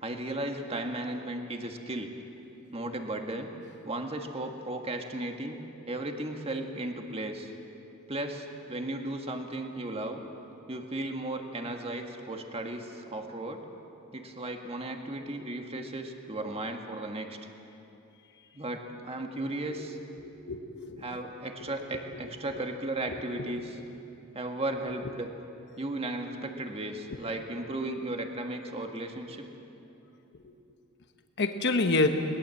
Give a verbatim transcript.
I realized time management is a skill, not a burden. Once I stopped procrastinating, everything fell into place. Plus, when you do something you love, you feel more energized for studies afterward. It's like one activity refreshes your mind for the next. But I am curious, have extra e- extracurricular activities ever helped you in unexpected ways, like improving your academics or relationship? Actually, yes.